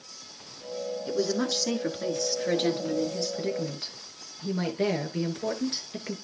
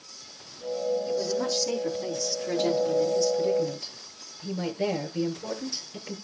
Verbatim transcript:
It was a much safer place for a gentleman in his predicament. He might there be important and